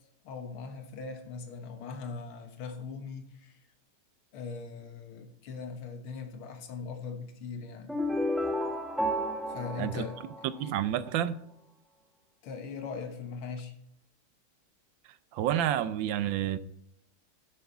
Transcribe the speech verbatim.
او معاها فراخ مثلا، او معاها فراخ رومي. آه كده فالدنيا بتبقى احسن وافضل بكتير يعني. انت فانت بتطبخ عامة؟ انت ايه رأيك في المحاشي؟ هو انا يعني